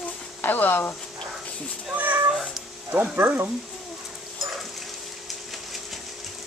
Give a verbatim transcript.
I will. Don't burn them.